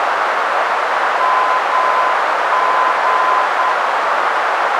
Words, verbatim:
(no speech)